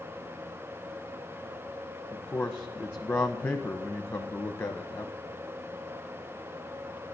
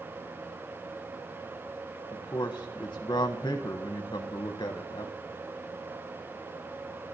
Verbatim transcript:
Of course, it's brown paper when you come to look at it.